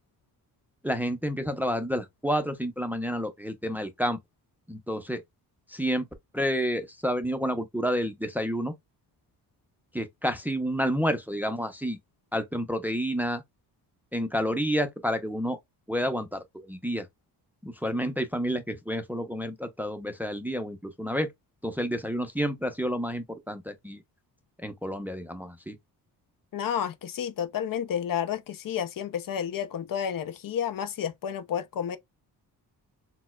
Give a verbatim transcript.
la gente empieza a trabajar de las cuatro o cinco de la mañana, lo que es el tema del campo. Entonces, siempre se ha venido con la cultura del desayuno, que es casi un almuerzo, digamos así, alto en proteína, en calorías, para que uno pueda aguantar todo el día. Usualmente hay familias que pueden solo comer hasta dos veces al día o incluso una vez. Entonces el desayuno siempre ha sido lo más importante aquí en Colombia, digamos así. No, es que sí, totalmente. La verdad es que sí, así empezás el día con toda la energía, más si después no podés comer.